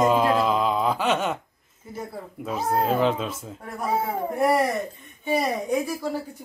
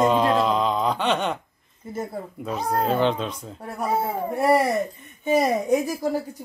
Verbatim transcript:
ধরছে, এবার ধরছে। এই যে কোনো কিছু